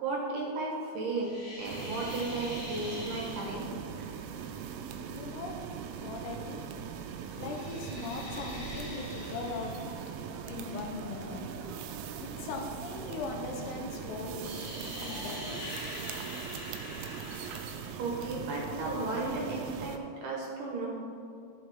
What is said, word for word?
What if I fail and what if I waste my time? You know what I think? Life is not something you figure out in one moment. It's something you understand slowly and gradually. Okay, but the world expects us to know.